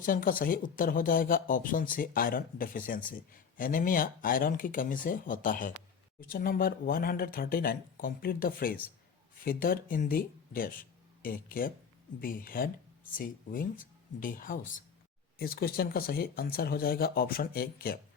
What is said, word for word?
Question का सही उत्तर हो जाएगा option C iron deficiency. Anaemia iron की कमी से होता है। Question number one thirty-nine, complete the phrase feather in the dash, A cap, B head, C wings, D house। इस क्वेश्चन का सही आंसर हो जाएगा ऑप्शन ए कैप।